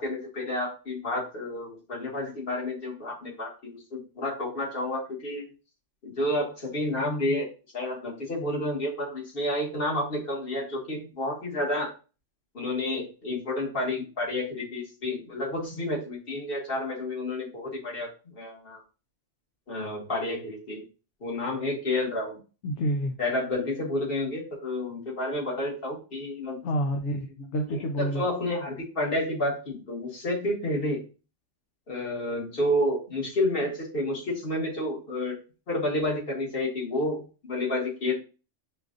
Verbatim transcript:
कहने से पहले आपकी बात अ, बल्लेबाज़ी के बारे में जो आपने बात की उसको थोड़ा टोकना चाहूँगा क्योंकि जो आप सभी नाम लिए शायद आप गलती से भूल गए होंगे पर इसमें एक नाम आपने कम लिया जो कि बहुत ही ज़्यादा उन्होंने इम्पोर्टेंट पारी पारियाँ खेली थी सभी लगभग सभी मैच में तीन या चार मैचों में उन्होंने बहुत ही बढ़िया अ, अ, पारियाँ खेली थी। वो नाम है केएल राहुल। जी जी। शायद आप गलती से भूल गए होंगे पर उनके बारे में बता देता हूँ कि मतलब हाँ हाँ जी जी, मैं गलती से अभी तक भूल जो गया। आपने हार्दिक पांड्या की बात की तो उससे भी पहले अ, जो मुश्किल मैचेस थे, मुश्किल समय में जो अ, पर बल्लेबाजी करनी चाहिए थी, वो बल्लेबाजी किए